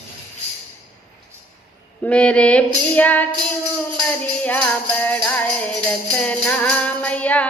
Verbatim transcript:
मेरे पिया की उमरिया बढ़ाए रखना मैया